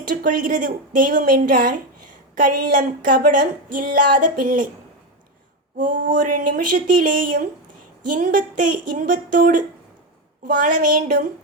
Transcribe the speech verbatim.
ஏற்றுக்கொள்கிறது. தெய்வம் என்றால் கள்ளம் கபடம் இல்லாத பிள்ளை. ஒவ்வொரு நிமிஷத்திலேயும் இன்பத்தை இன்பத்தோடு வாழ வேண்டும்.